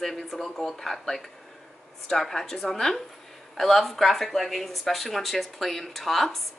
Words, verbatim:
They have these little gold pat like star patches on them. I love graphic leggings, especially when she has plain tops.